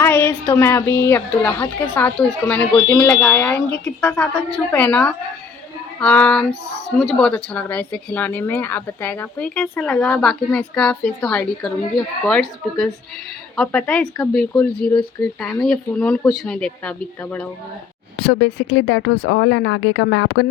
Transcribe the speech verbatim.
Guys तो मैं अभी अब्दुल अहद के साथ हूँ, इसको मैंने गोदी में लगाया है। इनके कितना ज़्यादा चुप है ना, आ, मुझे बहुत अच्छा लग रहा है इसे खिलाने में। आप बताएगा आपको ये कैसा लगा। बाकी मैं इसका फेस तो हाइड ही करूँगी ऑफ कोर्स, बिकॉज और पता है इसका बिल्कुल ज़ीरो स्क्रीन टाइम है, ये फ़ोन वोन कुछ नहीं देखता, अभी इतना बड़ा होगा। So basically that was all and आगे का मैं आपको